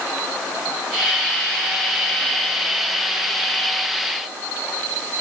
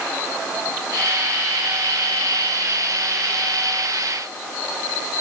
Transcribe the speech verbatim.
(no speech)